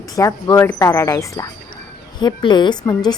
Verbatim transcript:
इथल्या बर्ड पॅराडाईसला. हे प्लेस म्हणजे